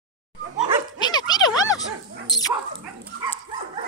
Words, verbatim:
¡Venga, tiro, vamos!